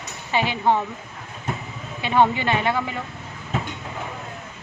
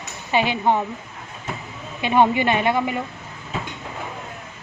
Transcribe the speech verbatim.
ใส่เห็ดหอมเห็ดหอมอยู่ไหนแล้วก็ไม่รู้